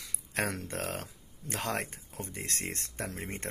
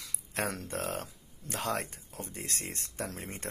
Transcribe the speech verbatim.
and uh, the height of this is ten millimeters.